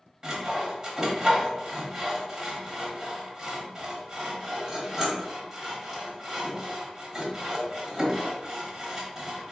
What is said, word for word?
(no speech)